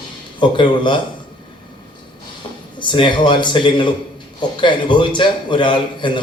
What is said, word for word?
ഒക്കെയുള്ള സ്നേഹവാത്സല്യങ്ങളും ഒക്കെ അനുഭവിച്ച ഒരാൾ എന്ന